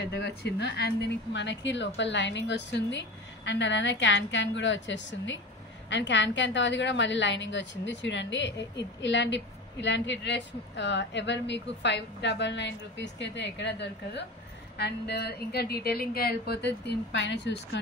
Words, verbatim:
పెద్దగా వచ్చిందో. అండ్ దీనికి మనకి లోపల లైనింగ్ వస్తుంది అండ్ అలానే క్యాన్ క్యాన్ కూడా వచ్చేస్తుంది. అండ్ క్యాన్ క్యాన్ తర్వాత కూడా మళ్ళీ లైనింగ్ వచ్చింది. చూడండి ఇలాంటి ఇలాంటి డ్రెస్ ఎవరు మీకు ఫైవ్ డబల్ నైన్ రూపీస్కి అయితే ఎక్కడ దొరకదు. అండ్ ఇంకా డీటెయిలింగ్గా వెళ్ళిపోతే దీనిపైన చూసుకోండి.